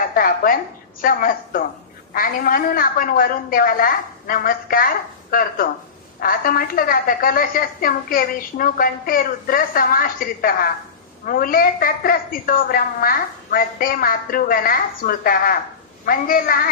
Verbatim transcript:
असं आपण समजतो आणि म्हणून आपण वरुण देवाला नमस्कार करतो. असं म्हटलं जातं कलशस्य मुखे विष्णू कंठे रुद्र समाश्रितः मूले तत्र स्थितो ब्रह्मा मध्ये मातृगणा स्मृतः. म्हणजे लहान